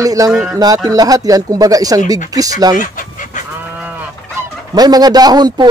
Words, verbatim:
lang natin lahat yan, kumbaga isang big kiss lang. May mga dahon po